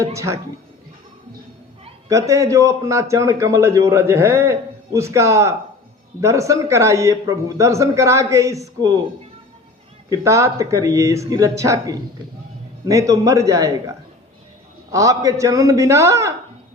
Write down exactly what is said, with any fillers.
अच्छा की। कहते हैं जो अपना चरण कमल जो रज है उसका दर्शन कराइए प्रभु, दर्शन करा के इसको कृतार्थ करिए, इसकी रक्षा की, नहीं तो मर जाएगा। आपके चरण बिना